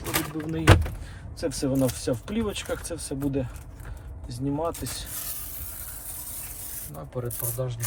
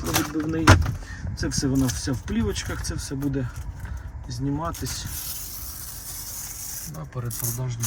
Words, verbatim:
провідбивний. Це все воно все в плівочках, це все буде зніматись на передпродажній